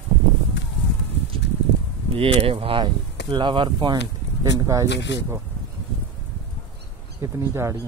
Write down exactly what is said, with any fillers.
ये भाई lover point and का, ये देखो कितनी झाड़ियाँ।